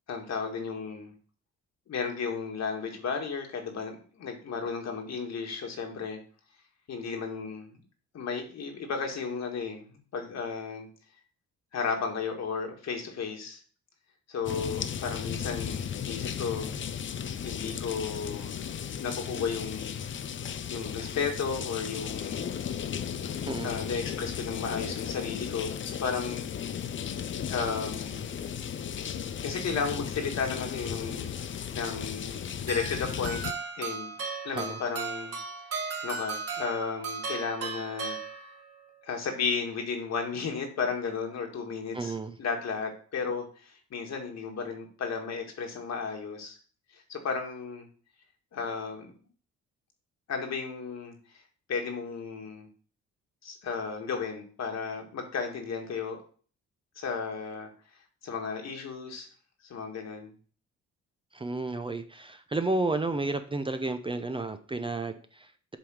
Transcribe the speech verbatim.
Um, tawag dun yung meron yung language barrier kahit 'di ba nag marunong ka mag-English so siyempre hindi man may i iba kasi yung ano, eh, 'pag, ah, harapan kayo or face to face. So, parang minsan iniisip ko hindi ko nakukuha yung yung respeto or yung, ah, Mm. na-express ko ng maayos yung sarili ko. So, parang, um, kasi kailangan mo magsalita ng ano, eh, yung ng direct to the point and alam mo yun, Oo. parang ano ka, um, kailangan mo na, ah, sabihin within one minute parang gano'n or two minutes Mm. lahat-lahat. Pero minsan hindi mo pa rin pala ma-e-express ng maayos. So, parang, um, ano ba yung puwede mong, ah, gawin para magkaintindihan kayo sa sa mga issues, sa mga gano'n? Hmm, okey. Alam mo ano, mahirap din talaga yung pinag-ano, ah, pinag